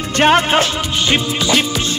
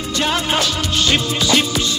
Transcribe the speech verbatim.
Jacob, ship, ship,